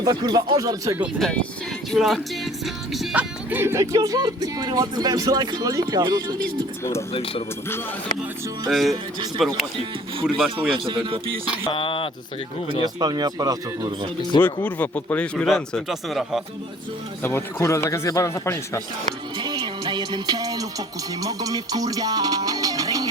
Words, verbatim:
To kurwa ożar czego te? Ciula. Jakie ożarty kurwa, ty węża jak królika. Dobra, zajmij to robotę. Eee, super chłopaki. Kurwa, jeszcze ujęcie tylko. A, to jest takie gówno. Nie spalnie aparatu kurwa. Ły kurwa, podpaliliśmy mi ręce. Tymczasem racha. No bo kurwa, taka zjebana zapalniczka. Na jednym celu fokus nie mogą mnie kurwiać.